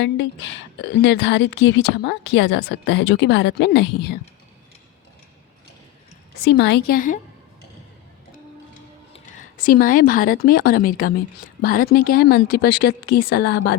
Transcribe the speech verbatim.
दंड निर्धारित किए भी क्षमा किया जा सकता है, जो कि भारत में नहीं है। सीमाएं क्या हैं? सीमाएं भारत में और अमेरिका में। भारत में क्या है, मंत्रिपरिषद की सलाह बाद